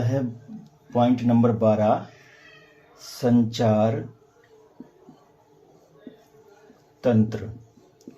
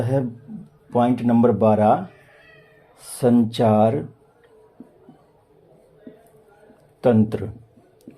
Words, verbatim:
है point number बारह, संचार तंत्र।